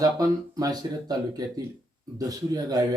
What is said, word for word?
आपण माळशिरस तालुक्यातील दसूर या गावी